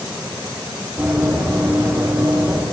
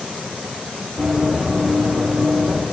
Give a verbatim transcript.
(no speech)